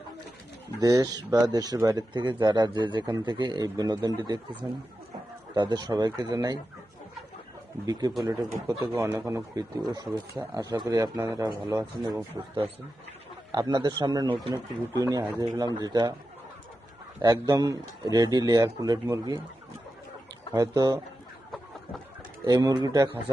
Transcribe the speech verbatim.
দেশ বা দেশের বাইরে থেকে যারা যে যেখান থেকে এই বিনোদনটি দেখতেছেন তাদের সবাইকে জানাই বিকে পলিটের পক্ষ থেকে অনেক অনেক প্রীতি ও শুভেচ্ছা। আশা করি আপনারা ভালো আছেন এবং সুস্থ আছেন। আপনাদের সামনে নতুন একটি ভিডিও নিয়ে হাজির হলাম, যেটা একদম রেডি লেয়ার পুলেট মুরগি। হয়তো এই মুরগিটা খাঁচা